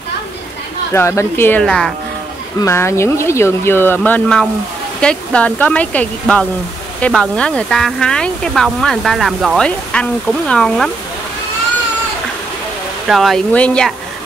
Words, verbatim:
Rồi bên kia là mà những dưới vườn dừa mênh mông. Cái bên có mấy cây bần. Cây bần á, người ta hái cái bông á, người ta làm gỏi ăn cũng ngon lắm. Rồi nguyên gia